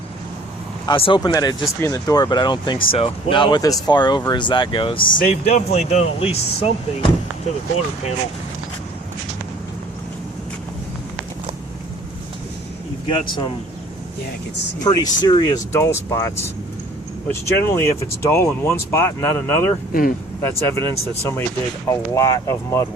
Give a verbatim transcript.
I was hoping that it'd just be in the door, but I don't think so. Well, not with as far over as that goes. They've definitely done at least something to the quarter panel. You've got some yeah, I can see pretty it. serious dull spots, which generally if it's dull in one spot and not another, mm. that's evidence that somebody did a lot of mud